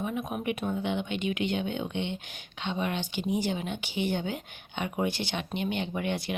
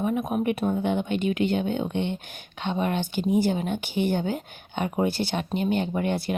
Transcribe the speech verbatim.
রান্না কমপ্লিট, তোমাদের দাদাভাই ডিউটি যাবে, ওকে খাবার আজকে নিয়ে যাবে না, খেয়ে যাবে। আর করেছি চাটনি আমি একবারে আজকে